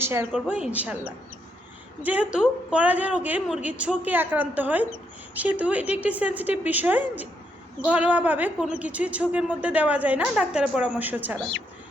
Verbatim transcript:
Share করব ইনশাল্লাহ। যেহেতু কলাজা রোগে মুরগির ছোকে আক্রান্ত হয় সেহেতু এটি একটি সেন্সিটিভ বিষয়, ঘরোয়াভাবে কোনো কিছুই ছোকের মধ্যে দেওয়া যায় না ডাক্তারের পরামর্শ ছাড়া।